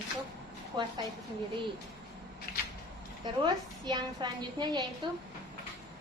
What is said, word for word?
untuk puasa itu sendiri. Terus yang selanjutnya yaitu